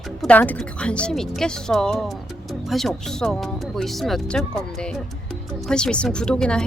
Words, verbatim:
뭐 나한테 그렇게 관심이 있겠어. 관심 없어. 뭐 있으면 어쩔 건데. 관심 있으면 구독이나 해.